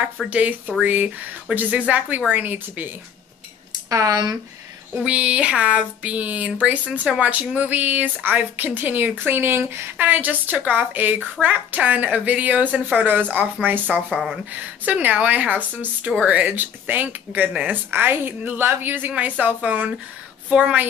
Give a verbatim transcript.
back for day three, which is exactly where I need to be. Um, we have been, Brayson's been watching movies, I've continued cleaning, and I just took off a crap ton of videos and photos off my cell phone. So now I have some storage, thank goodness. I love using my cell phone for my